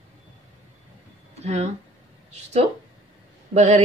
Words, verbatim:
ها شفتوا بغير